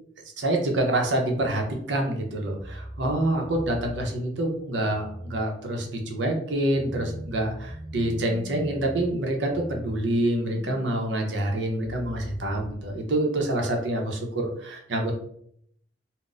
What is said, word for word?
Saya juga ngerasa diperhatikan gitu loh. Oh, aku datang ke sini tuh nggak nggak terus dicuekin, terus nggak diceng-cengin, tapi mereka tuh peduli, mereka mau ngajarin, mereka mau ngasih tahu gitu. Itu itu salah satu yang aku syukur, yang aku